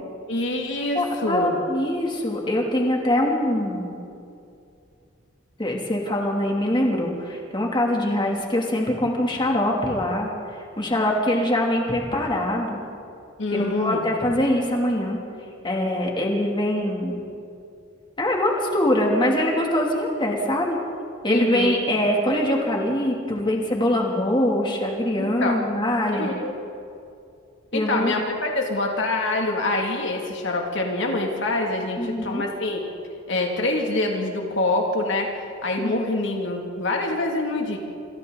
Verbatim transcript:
Fa- Isso. Falando nisso, eu tenho até um. Você falando aí me lembrou. Tem uma casa de raiz que eu sempre compro um xarope lá. Um xarope que ele já vem preparado. Eu vou até Hum, fazer isso amanhã. É, ele vem. É uma mistura, mas ele é gostosinho até, sabe? Ele vem uhum. é, folha de eucalipto, vem cebola roxa, Então, agrião, alho. sim. Eu Então, a minha mãe vou. faz isso, bota alho. Aí, esse xarope que a minha mãe faz, a gente toma Uhum. assim, é, três dedos do copo, né? Aí morninho, várias vezes no dia.